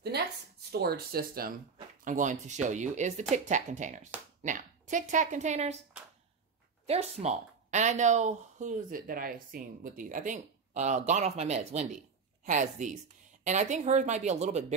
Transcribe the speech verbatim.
The next storage system I'm going to show you is the Tic Tac containers. Now, Tic Tac containers, they're small. And I know, who is it that I've seen with these? I think uh, Gone Off My Meds, Wendy, has these. And I think hers might be a little bit bigger.